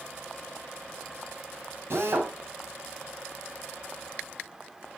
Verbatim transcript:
(no speech)